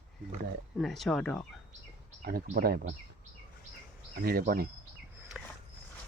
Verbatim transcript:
บ่ได้น่ะช่อดอกอันนี้ก็บ่ได้บ่อันนี้ได้บ่นี่